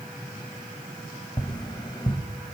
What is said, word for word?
(no speech)